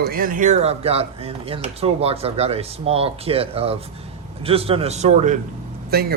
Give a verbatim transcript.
In here I've got, in, in the toolbox, I've got a small kit of just an assorted thing